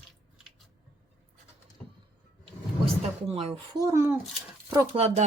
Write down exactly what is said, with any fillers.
Ось таку маю форму. Прокладаю